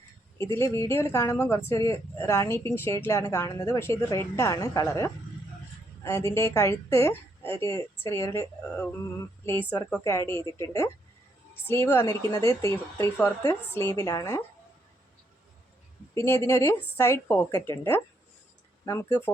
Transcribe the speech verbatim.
ഇതിൽ വീഡിയോയിൽ കാണുമ്പോൾ കുറച്ചൊരു റാണി പിങ്ക് ഷെയ്ഡിലാണ് കാണുന്നത്, പക്ഷേ ഇത് റെഡാണ് കളറ്. ഇതിൻ്റെ കഴുത്ത് ഒരു ചെറിയൊരു ലേസ് വർക്കൊക്കെ ആഡ് ചെയ്തിട്ടുണ്ട്. സ്ലീവ് വന്നിരിക്കുന്നത് ത്രീ ത്രീ ഫോർത്ത് സ്ലീവിലാണ്. പിന്നെ ഇതിനൊരു സൈഡ് പോക്കറ്റ് ഉണ്ട്. നമുക്ക്